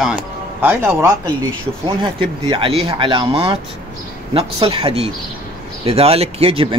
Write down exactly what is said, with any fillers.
هاي الأوراق اللي تشوفونها تبدي عليها علامات نقص الحديد، لذلك يجب